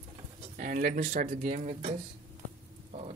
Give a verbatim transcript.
And let me start the game with this.